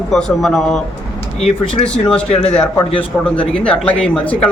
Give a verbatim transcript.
కోసం మనం ఈ ఫిషరీస్ యూనివర్సిటీ అనేది ఏర్పాటు చేసుకోవడం జరిగింది. అట్లాగే ఈ మత్స్యకళ